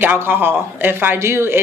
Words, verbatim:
alcohol. If I do, it